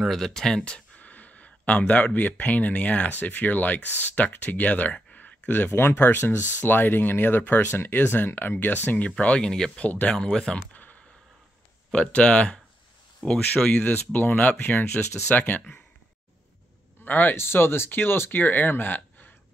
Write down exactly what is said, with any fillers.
or the tent, um, that would be a pain in the ass if you're like stuck together. Because if one person's sliding and the other person isn't, I'm guessing you're probably going to get pulled down with them. But uh, we'll show you this blown up here in just a second. All right, so this Kilo Skier air mat.